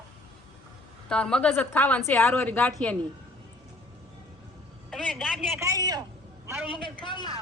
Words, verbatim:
તાર મગજ જ ખાવાનું છે હારવારી ગાંઠિયાની. તમે ગાંઠિયા ખાઈ લ્યો, મારું મગજ ખાવ.